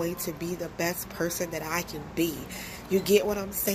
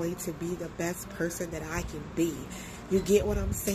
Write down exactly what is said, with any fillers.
going to be the best person that I can be. You get what I'm saying?